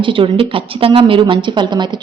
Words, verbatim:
చూడండి, ఖచ్చితంగా మీరు మంచి ఫలితం అయితే